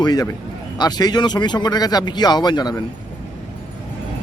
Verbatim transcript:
হয়ে যাবে। আর সেই জন্য শ্রমিক সংগঠনের কাছে আপনি কি আহ্বান জানাবেন?